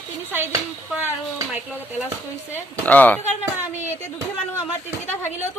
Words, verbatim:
তিনি চাৰি দিন পৰা আৰু মাইক লগত এলাউন্স কৰিছে সেইটো কাৰণে মানে আমি এতিয়া দুখে মানুহ আমাৰ তিনটা ভাগিলেও